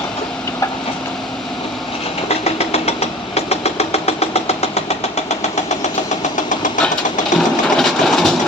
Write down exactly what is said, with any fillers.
(no speech)